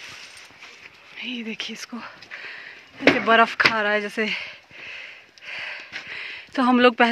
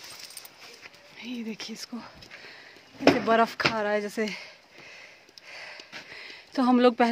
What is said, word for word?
ये देखिए इसको ऐसे बर्फ़ खा रहा है जैसे। तो हम लोग पहले